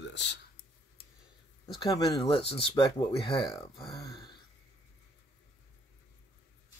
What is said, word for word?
this. Let's come in and let's inspect what we have.